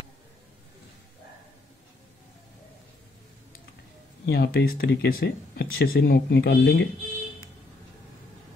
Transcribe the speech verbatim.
यहाँ पे इस तरीके से अच्छे से नोक निकाल लेंगे।